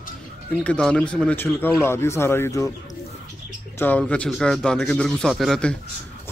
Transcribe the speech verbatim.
इनके दाने में से मैंने छिलका उड़ा दिया सारा। ये जो चावल का छिलका है दाने के अंदर घुसाते रहते हैं।